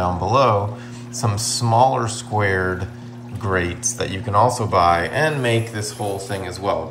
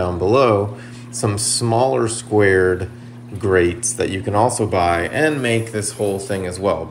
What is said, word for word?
down below some smaller squared grates that you can also buy and make this whole thing as well.